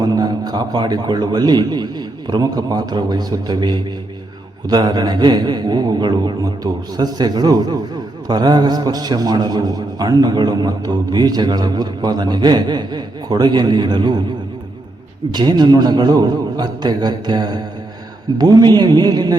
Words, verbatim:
ಕಾಪಾಡಿಕೊಳ್ಳುವಲ್ಲಿ ಪ್ರಮುಖ ಪಾತ್ರ ವಹಿಸುತ್ತವೆ. ಉದಾಹರಣೆಗೆ ಹೂವುಗಳು ಮತ್ತು ಸಸ್ಯಗಳು ಪರಾಗಸ್ಪರ್ಶ ಮಾಡಲು, ಹಣ್ಣುಗಳು ಮತ್ತು ಬೀಜಗಳ ಉತ್ಪಾದನೆಗೆ ಕೊಡುಗೆ ನೀಡಲು ಜೇನುನೊಣಗಳು ಅತ್ಯಗತ್ಯ. ಭೂಮಿಯ ಮೇಲಿನ